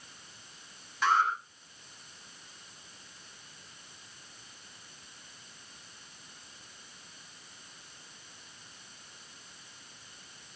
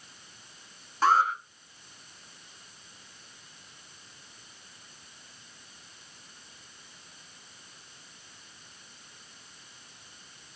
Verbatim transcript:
(no speech)